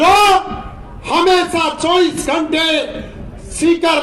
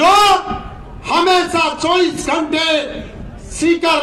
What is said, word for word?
तो हमेशा चौबीस घंटे सीकर